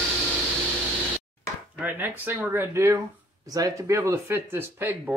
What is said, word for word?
All right, next thing we're going to do is I have to be able to fit this pegboard